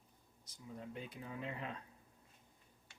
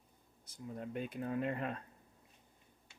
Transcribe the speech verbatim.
Some of that bacon on there, huh?